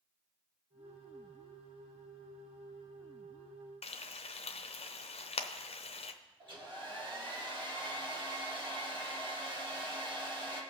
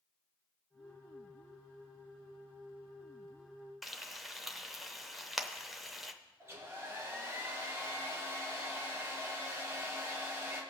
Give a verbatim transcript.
(no speech)